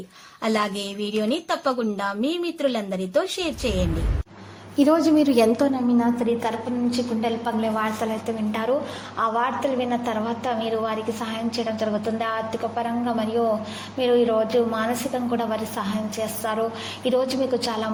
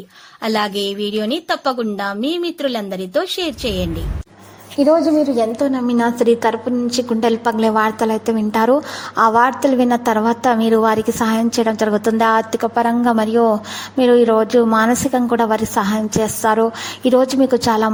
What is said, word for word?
అలాగే వీడియోని తప్పకుండా మీ మిత్రులందరితో షేర్ చేయండి. ఈరోజు మీరు ఎంతో నమ్మిన స్త్రీ తరపు నుంచి గుండెలు పగిలే వార్తలు అయితే వింటారు. ఆ వార్తలు విన్న తర్వాత మీరు వారికి సహాయం చేయడం జరుగుతుంది. ఆర్థిక పరంగా మరియు మీరు ఈరోజు మానసికంగా కూడా వారికి సహాయం చేస్తారు. ఈరోజు మీకు చాలా